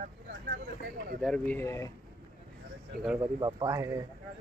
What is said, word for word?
इधर भी है, गणपति बप्पा है।